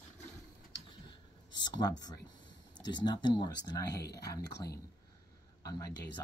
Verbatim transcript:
Scrub free. There's nothing worse than I hate having to clean on my days off.